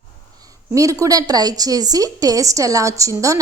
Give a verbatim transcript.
మీరు కూడా ట్రై చేసి టేస్ట్ ఎలా వచ్చిందో